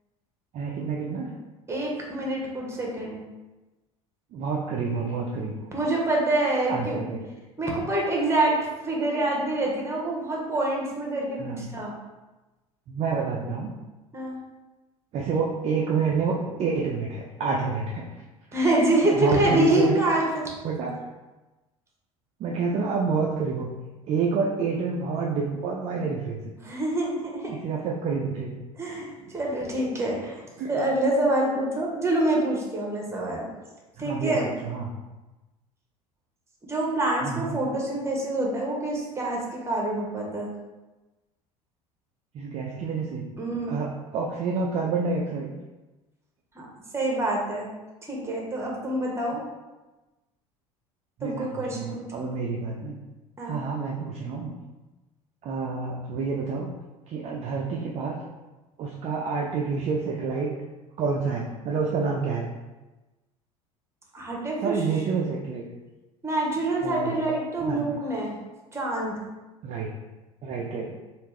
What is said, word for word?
है कितना कितना? एक मिनट कुछ सेकंड। बहुत करीब हो, बहुत करीब हो। मुझे पता है कि मेरे को बट एग्जैक्ट फिगर याद नहीं रहती ना, वो बहुत पॉइंट्स में करके कुछ हाँ, था। मैं बताता हूँ। हाँ। वैसे वो एक मिनट नहीं, वो एट मिनट है, आठ मिनट है। जी तो बहुत करीब हो करीब गए। कहाँ से? बट आप, मैं कहता हूँ आप बहुत करीब हो। एक और एट में बहुत डिफ, बहुत माइनर डिफरेंस है। इस हिसाब से आप करीब हो, ठीक है। चलो ठीक है, फिर अगला सवाल पूछो। चलो मैं पूछती हूँ अगला सवाल। हाँ ठीक अभी आप है। पूछो, हाँ। जो प्लांट्स में हम्म फोटोसिंथेसिस होता है वो किस गैस के कारण हो पाता है? इस गैस की वजह से? हम्म। ऑक्सीजन और कार्बन डाइऑक्साइड। हाँ सही बात है। ठीक है, तो अब तुम बताओ, तुम कोई मैं पूछूं? क्वेश्चन पूछो। अब मेरी बारी। हाँ हाँ। हाँ मैं पूछ रहा हूँ। अ, वो ये बताओ कि धरती के पास उसका आर्टिफिशियल सैटेलाइट कौन सा है, मतलब उसका नाम क्या है? Sorry, आर्टिफिश natural satellite. Natural satellite तो मून है, चांद। Right, right, right.